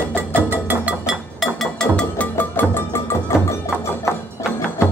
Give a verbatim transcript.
(no speech)